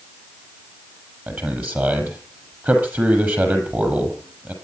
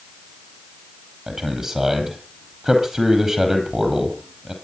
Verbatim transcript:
I turned aside, crept through the shuttered portal,